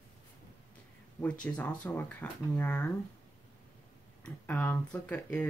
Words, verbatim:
which is also a cotton yarn. Um, Flicka is